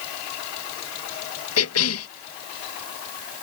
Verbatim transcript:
(no speech)